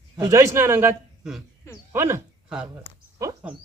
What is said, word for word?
તું જઈશ ને આના અંગાત હો ને? હા હો.